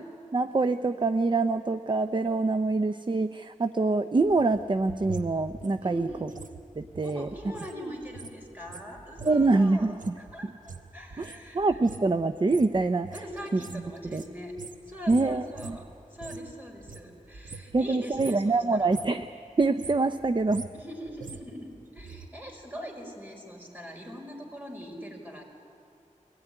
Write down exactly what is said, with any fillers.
ナポリとかミラノとかベローナもいるし、あとイモラって町にも仲いい子が出て、イモラにもいてるんですか？そうなんです。サーキットの街みたいな聞いたことですね。そうですそうです。逆にそれ以外何もないって言ってましたけど。え、すごいですね。そうしたらいろんなところに行ってるから。